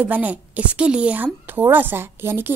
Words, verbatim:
बने इसके लिए हम थोड़ा सा यानी कि